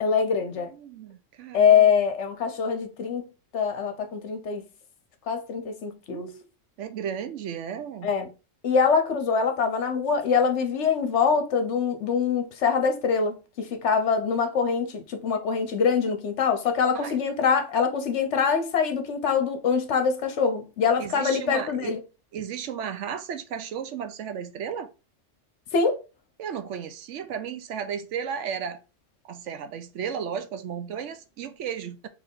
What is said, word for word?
Ela é grande, é. É, é um cachorro de trinta, ela tá com trinta, quase trinta e cinco quilos. É grande, é? É. E ela cruzou, ela tava na rua e ela vivia em volta de um, de um Serra da Estrela, que ficava numa corrente, tipo uma corrente grande no quintal, só que ela conseguia Ai. entrar, ela conseguia entrar e sair do quintal do, onde estava esse cachorro. E ela existe ficava ali perto uma, dele. Existe uma raça de cachorro chamada Serra da Estrela? Sim. Eu não conhecia, para mim Serra da Estrela era a Serra da Estrela, lógico, as montanhas e o queijo.